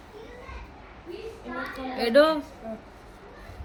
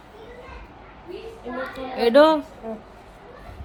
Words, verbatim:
എടോ